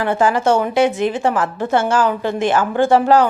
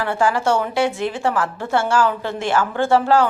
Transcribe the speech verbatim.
తనతో ఉంటే జీవితం అద్భుతంగా ఉంటుంది, అమృతంలా